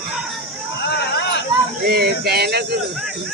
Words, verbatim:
Eh, kaya na